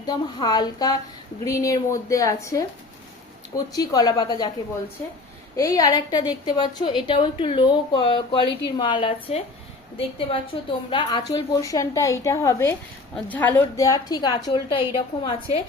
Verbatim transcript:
একদম হালকা গ্রিনের মধ্যে আছে, কচি কলা পাতা যাকে বলছে। এই আর একটা দেখতে পাচ্ছ, এটাও একটু লো কোয়ালিটির মাল আছে, দেখতে পাচ্ছ তোমরা। আঁচল পোর্শনটা এইটা হবে ঝালর দেওয়া, ঠিক আঁচলটা এইরকম আছে।